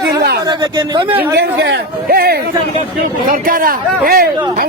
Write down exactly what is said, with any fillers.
ಸರ್ಕಾರ